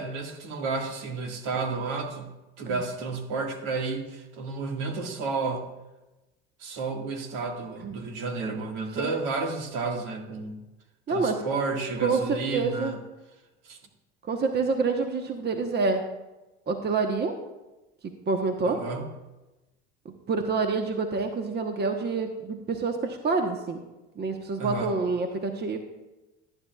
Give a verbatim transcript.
Mesmo que tu não gaste assim no estado lá, tu, tu gasta transporte para ir, então não movimenta só, só o estado do Rio de Janeiro, movimenta vários estados, né? Com não, transporte, com gasolina. Certeza, com certeza o grande objetivo deles é hotelaria, que movimentou. Uhum. Por hotelaria, digo até, inclusive, aluguel de pessoas particulares, assim. Nem as pessoas uhum. botam em aplicativo.